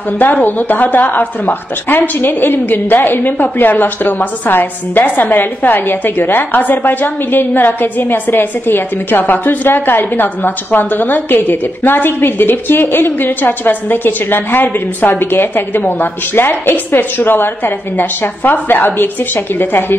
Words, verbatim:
haqqında rolunu daha da artırmaqdır. Həmçinin elm günündə elmin populyarlaşdırılması sayəsində səmərəli fəaliyyətə görə Azərbaycan Milli Elmlər Akademiyası rəiset heyəti mükafatı üzrə qalibin adının açıqlandığını qeyd edib. Natiq bildirib ki, elm günü çərçivəsində keçirilən hər bir müsabiqəyə təqdim olunan işlər ekspert şuraları tərəfindən şəffaf və obyektiv şəkildə təhlil